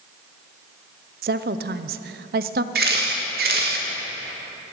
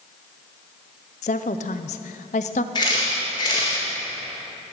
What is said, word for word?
Several times I stopped